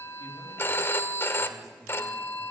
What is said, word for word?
(no speech)